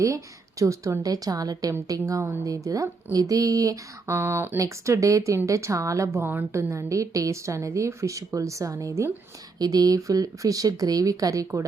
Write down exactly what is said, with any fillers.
చూస్తుంటే చాలా టెంప్టింగ్గా ఉంది ఇది ఇది నెక్స్ట్ డే తింటే చాలా బాగుంటుందండి టేస్ట్ అనేది ఫిష్ పులుసు అనేది. ఇది ఫిష్ గ్రేవీ కర్రీ కూడా